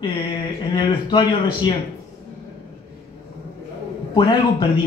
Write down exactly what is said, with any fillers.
eh, en el vestuario recién. Por algo perdimos.